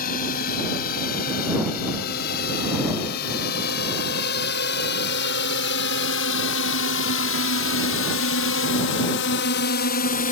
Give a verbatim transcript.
(no speech)